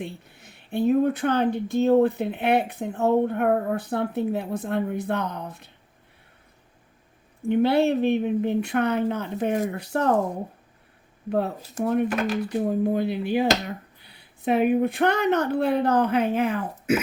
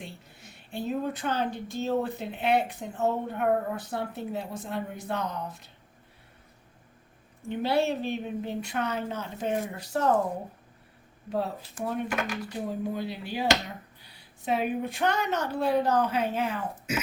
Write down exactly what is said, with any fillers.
and you were trying to deal with an ex and owed her or something that was unresolved. You may have even been trying not to bare your soul, but one of you was doing more than the other. So you were trying not to let it all hang out.